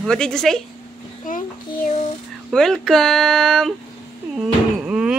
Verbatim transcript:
What did you say? Thank you. Welcome. Mm-hmm.